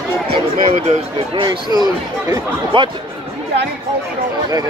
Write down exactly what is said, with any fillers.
The man with the, the green shoes. What? You got him posted on